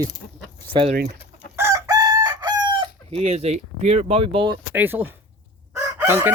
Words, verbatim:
He's feathering. He is a pure Bobby Bull Aesel Pumpkin.